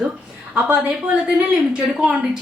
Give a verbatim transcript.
അപ്പോൾ അതേപോലെ തന്നെ ലിമിറ്റഡ് ക്വാണ്ടിറ്റി